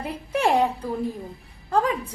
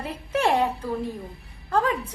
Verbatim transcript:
দেখতে এত নিয়ম, আবার